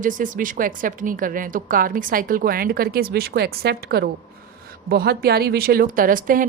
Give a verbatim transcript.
जैसे इस विश को एक्सेप्ट नहीं कर रहे हैं, तो कार्मिक साइकिल को एंड करके इस विश को एक्सेप्ट करो। बहुत प्यारी विश है, लोग तरसते हैं